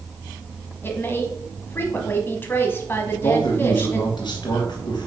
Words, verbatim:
It may frequently be traced by the dead fish. Voltage is about to start the